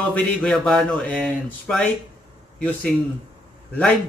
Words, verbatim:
Strawberry, guayabano, and Sprite using lime